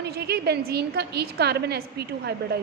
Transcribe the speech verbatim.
नीचे कि बेंजीन का each carbon S P to hybridise